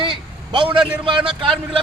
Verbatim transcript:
భవన నిర్మాణ కార్మికుల